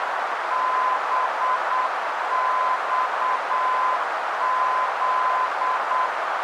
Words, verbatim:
(no speech)